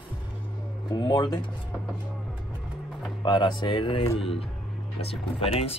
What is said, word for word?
un molde para hacer el, la circunferencia.